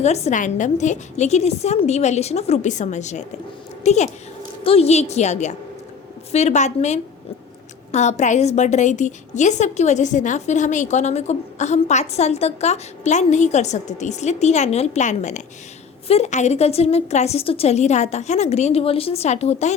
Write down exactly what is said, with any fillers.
Figures random थे, लेकिन इससे हम डीवैल्यूएशन ऑफ रुपी समझ रहे थे, ठीक है। तो ये किया गया। फिर बाद में प्राइजेस बढ़ रही थी, ये सब की वजह से ना फिर हमें इकोनॉमी को हम पाँच साल तक का प्लान नहीं कर सकते थे, इसलिए तीन एनुअल प्लान बनाए। फिर एग्रीकल्चर में क्राइसिस तो चल ही रहा था, है ना। ग्रीन रिवॉल्यूशन स्टार्ट होता है